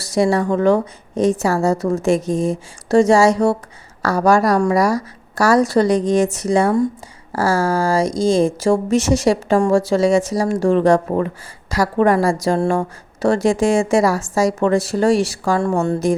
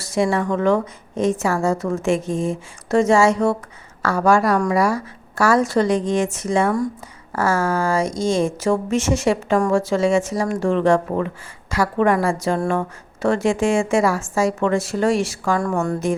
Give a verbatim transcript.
আসছে না হলো এই চাঁদা তুলতে গিয়ে। তো যাই হোক, আবার আমরা কাল চলে গিয়েছিলাম ইয়ে চব্বিশে সেপ্টেম্বর চলে গেছিলাম দুর্গাপুর ঠাকুর আনার জন্য। তো যেতে যেতে রাস্তায় পড়েছিল ইস্কন মন্দির।